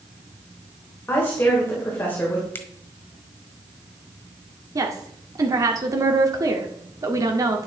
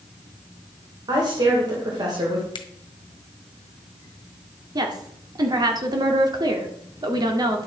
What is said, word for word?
I stared at the professor with... Yes, and perhaps with the murder of Clear, but we don't know if